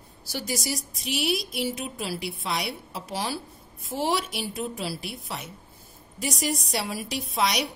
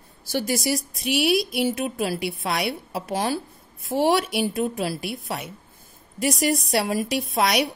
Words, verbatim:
So this is three into twenty-five upon four into twenty-five. This is seventy-five